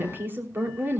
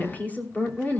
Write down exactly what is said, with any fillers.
A piece of burnt linen.